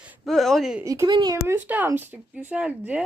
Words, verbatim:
Böyle iki bin yirmi üçte almıştık. Güzeldi.